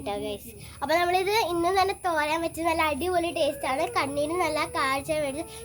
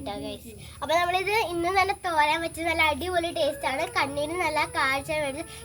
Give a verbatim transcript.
Guys. അപ്പോൾ നമ്മളിത് ഇന്ന് നല്ല തോരാൻ വെച്ച് നല്ല അടിപൊളി ടേസ്റ്റാണ്. കണ്ണിന് നല്ല കാഴ്ച വേണ്ടി